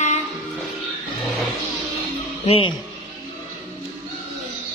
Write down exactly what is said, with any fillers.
นี่